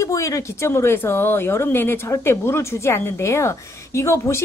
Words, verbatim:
보이를 기점으로 해서 여름 내내 절대 물을 주지 않는데요. 이거 보시